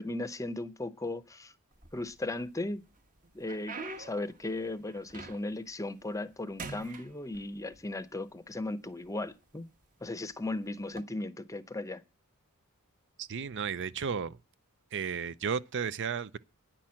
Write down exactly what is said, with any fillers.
termina siendo un poco frustrante eh, saber que, bueno, se hizo una elección por, por un cambio y al final todo como que se mantuvo igual, ¿no? No sé si es como el mismo sentimiento que hay por allá. Sí, no, y de hecho, eh, yo te decía al